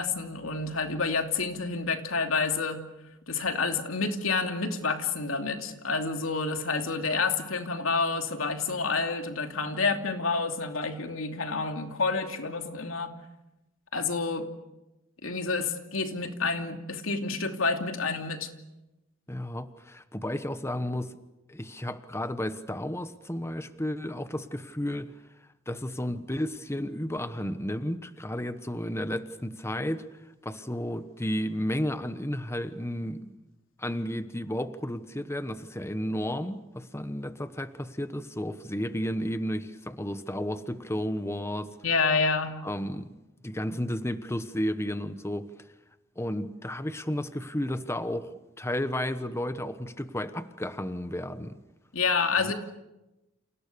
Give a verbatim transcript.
und halt über Jahrzehnte hinweg teilweise das halt alles mit gerne mitwachsen damit. Also so, das halt so, der erste Film kam raus, da war ich so alt und dann kam der Film raus und dann war ich irgendwie, keine Ahnung, im College oder was auch immer. Also irgendwie so, es geht mit einem, es geht ein Stück weit mit einem mit. Ja, wobei ich auch sagen muss, ich habe gerade bei Star Wars zum Beispiel auch das Gefühl, dass es so ein bisschen Überhand nimmt, gerade jetzt so in der letzten Zeit, was so die Menge an Inhalten angeht, die überhaupt produziert werden. Das ist ja enorm, was da in letzter Zeit passiert ist, so auf Serienebene. Ich sag mal so Star Wars, The Clone Wars, Ja, ja. ähm, die ganzen Disney Plus Serien und so. Und da habe ich schon das Gefühl, dass da auch teilweise Leute auch ein Stück weit abgehangen werden. Ja, also